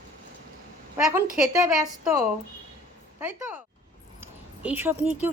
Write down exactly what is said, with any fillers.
ও এখন খেতে ব্যস্ত, তাই তো? এইসব নিয়ে কেউ